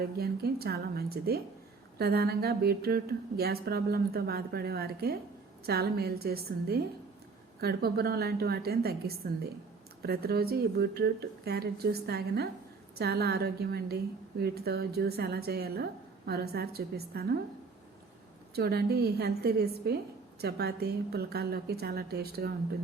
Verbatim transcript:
ఆరోగ్యానికి చాలా మంచిది. ప్రధానంగా బీట్రూట్ గ్యాస్ ప్రాబ్లంతో బాధపడే వారికి చాలా మేలు చేస్తుంది. కడుపుబ్బరం లాంటి వాటిని తగ్గిస్తుంది. ప్రతిరోజు ఈ బీట్రూట్ క్యారెట్ జ్యూస్ తాగినా చాలా ఆరోగ్యం అండి. వీటితో జ్యూస్ ఎలా చేయాలో మరోసారి చూపిస్తాను చూడండి. ఈ హెల్తీ రెసిపీ చపాతీ పుల్కాల్లోకి చాలా టేస్ట్గా ఉంటుంది.